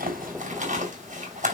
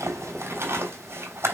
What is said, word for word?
(no speech)